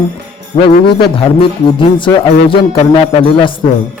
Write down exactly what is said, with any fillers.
व विविध धार्मिक विधींचं आयोजन करण्यात आलेलं असतं.